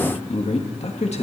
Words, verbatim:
I'm going to talk to you today.